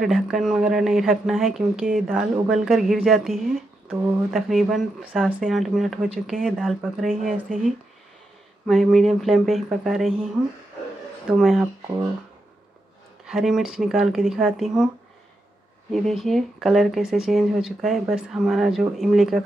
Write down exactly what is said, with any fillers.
ढक्कन वगैरह नहीं ढकना है क्योंकि दाल उबल कर गिर जाती है। तो तकरीबन सात से आठ मिनट हो चुके हैं, दाल पक रही है। ऐसे ही मैं मीडियम फ्लेम पे ही पका रही हूँ। तो मैं आपको हरी मिर्च निकाल के दिखाती हूँ। ये देखिए कलर कैसे चेंज हो चुका है। बस हमारा जो इमली का